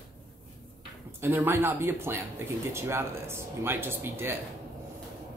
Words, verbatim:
And there might not be a plan that can get you out of this. You might just be dead.